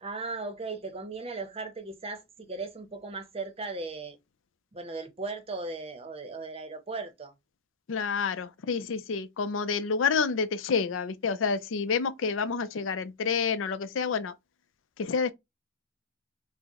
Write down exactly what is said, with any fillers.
Ah, ok, te conviene alojarte quizás si querés un poco más cerca de, bueno, del puerto o, de, o, de- o del aeropuerto. Claro, sí, sí, sí, como del lugar donde te llega, ¿viste? O sea, si vemos que vamos a llegar en tren o lo que sea, bueno, que sea